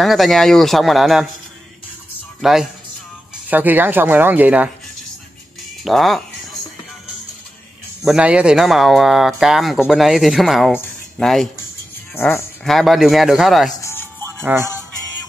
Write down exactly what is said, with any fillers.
Gắn cái tai nghe vô xong rồi nè anh em. Đây. Sau khi gắn xong rồi nó làm gì nè. Đó. Bên đây thì nó màu cam, còn bên đây thì nó màu này. Đó. Hai bên đều nghe được hết rồi. À.